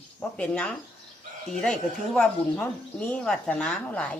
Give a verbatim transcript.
บ่เป็นหยังตีได้ก็ถือว่าบุญเฮามีวาสนาเฮาหลาย